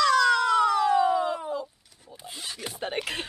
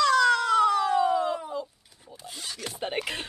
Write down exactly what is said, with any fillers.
Oh! Hold on, the aesthetic.